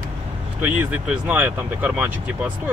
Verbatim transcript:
Хто їздить, той знає, там де карманчик типу відстояв.